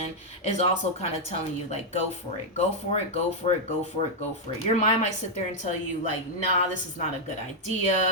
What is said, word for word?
is also kind of telling you, like, go for it, go for it, go for it, go for it, go for it. Your mind might sit there and tell you, like, nah, this is not a good idea.